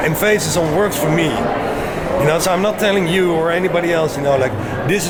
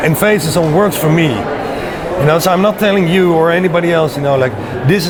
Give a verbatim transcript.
And Faces works for me. You know, so I'm not telling you or anybody else, you know, like, this is